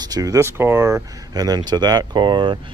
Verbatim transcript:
to this car and then to that car,